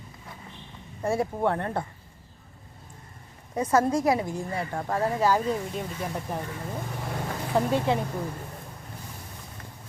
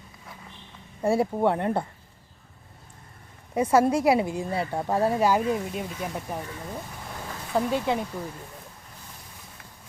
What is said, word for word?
അതിൻ്റെ പൂവാണ് കേട്ടോ. സന്ധ്യയ്ക്കാണ് വിരിയുന്നത് കേട്ടോ. അപ്പോൾ അതാണ് രാവിലെ വീഡിയോ പിടിക്കാൻ പറ്റാതിരുന്നത്. സന്ധ്യയ്ക്കാണ് ഈ പൂ വിരിയുന്നത്.